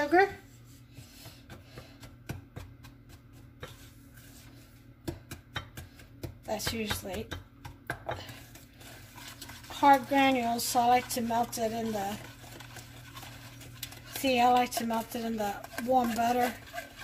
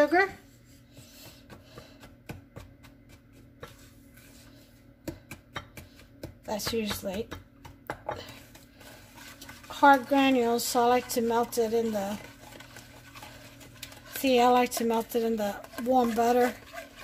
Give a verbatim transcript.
Sugar. That's usually hard granules, so I like to melt it in the, see, I like to melt it in the warm butter.